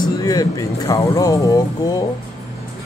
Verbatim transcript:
吃月饼、烤肉、火锅。